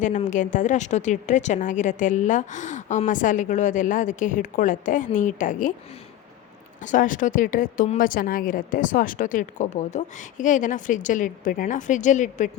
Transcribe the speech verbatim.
ಇದೆ ನಮಗೆ ಅಂತಾದರೆ ಅಷ್ಟೊತ್ತು ಇಟ್ಟರೆ ಚೆನ್ನಾಗಿರುತ್ತೆ. ಎಲ್ಲ ಮಸಾಲೆಗಳು ಅದೆಲ್ಲ ಅದಕ್ಕೆ ಹಿಡ್ಕೊಳ್ಳುತ್ತೆ ನೀಟಾಗಿ. ಸೊ ಅಷ್ಟೊತ್ತು ಇಟ್ಟರೆ ತುಂಬ ಚೆನ್ನಾಗಿರುತ್ತೆ. ಸೊ ಅಷ್ಟೊತ್ತು ಇಟ್ಕೋಬೋದು. ಈಗ ಇದನ್ನು ಫ್ರಿಜ್ಜಲ್ಲಿ ಇಟ್ಬಿಡೋಣ. ಫ್ರಿಜ್ಜಲ್ಲಿ ಇಟ್ಬಿಟ್ಟು